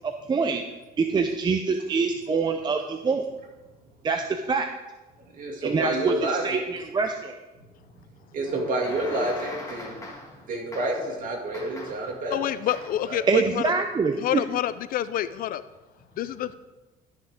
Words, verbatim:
a point because Jesus is born of the womb. That's the fact. Yeah, so and that's what the statement rests on. Yeah, so by your logic, then, then Christ is not greater than John the Baptist. Oh, wait, but, okay, wait, exactly. hold up, hold up, hold up, because, wait, hold up. This is the,